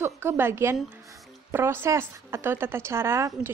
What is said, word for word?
Masuk ke bagian proses atau tata cara mencuci